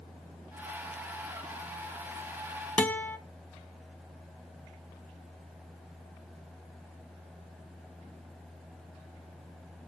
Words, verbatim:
(no speech)